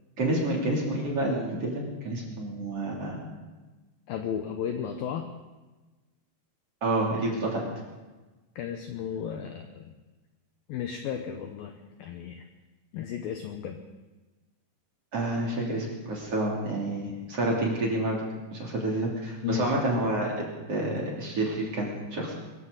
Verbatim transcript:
كان اسمه إيه كان اسمه إيه بقى الفيلن؟ كان اسمه آه ابو ابو ايد مقطوعه. آه، إيده اتقطعت. كان اسمه آه، مش فاكر والله يعني، نسيت اسمه بجد. آه مش فاكر اسمه، بس هو يعني سارة تنكري دي برضه كانت شخصية لذيذة. بس هو مم. عامة هو ال- آه، الشرير كان شخص